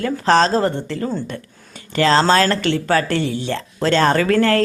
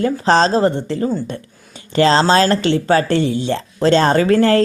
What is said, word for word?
ഭാഗവതത്തിലും ഉണ്ട്. രാമായണ കിളിപ്പാട്ടിലില്ല. ഒരറിവിനായി